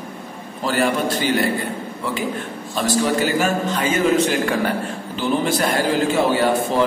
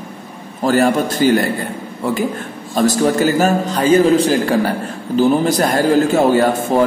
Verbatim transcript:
और यहाँ पर थ्री लैख है। ओके, अब इसके बाद क्या लिखना है, हायर वैल्यू सिलेक्ट करना है। दोनों में से हायर वैल्यू क्या हो गया, फॉर